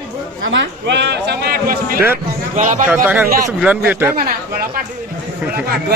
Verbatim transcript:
Sama? Dua sama dua sembilan. Det, katangan ke sembilan biar Det. dua delapan dulu ini.